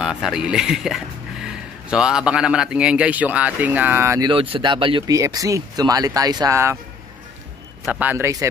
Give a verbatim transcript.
uh, sarili. So abangan naman natin ngayon guys yung ating uh, niload sa W P F C. Sumali tayo sa sa Panray